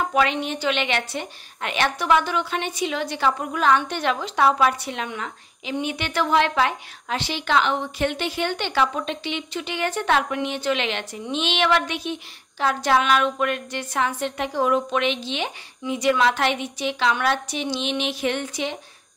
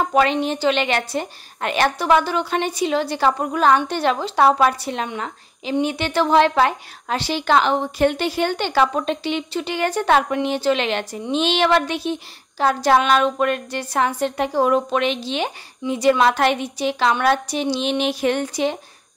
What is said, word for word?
পরে নিয়ে চলে গেছে। আর এত বাদর ওখানে ছিল যে কাপড়গুলো আনতে যাব তাও পারছিলাম না, এমনিতে তো ভয় পায়। আর সেই খেলতে খেলতে কাপড়টা ক্লিপ ছুটে গেছে, তারপর নিয়ে চলে গেছে। নিয়েই আবার দেখি কার জানলার উপরের যে সানসেট থাকে ওর ওপরে গিয়ে নিজের মাথায় দিচ্ছে, কামড়াচ্ছে, নিয়ে নিয়ে খেলছে।